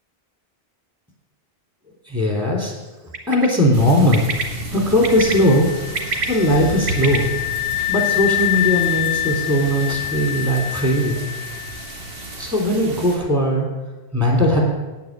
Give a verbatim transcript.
Yes, and it's normal. The growth is slow, the life is slow. But social media makes the slowness feel like free. So when you go for mental health